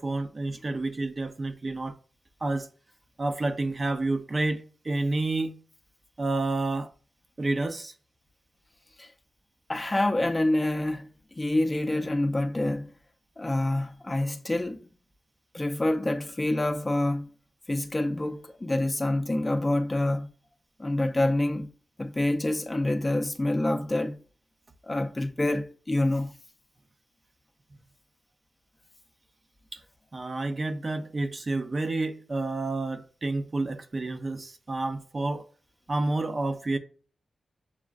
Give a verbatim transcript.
phone instead, which is definitely not as uh, flirting. Have you tried any uh, readers? I have an, an uh, e-reader, and but uh, uh, I still prefer that feel of a physical book. There is something about uh, under turning the pages and the smell of that uh, prepare. You know, Uh, I get that it's a very uh, thankful experiences. Um, for I'm more of a